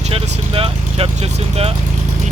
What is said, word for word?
içerisinde, kepçesinde